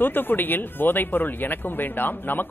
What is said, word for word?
தூத்துக்குடியில் போதைப்பொருள் எனக்கும் வேண்டாம், நமக்கு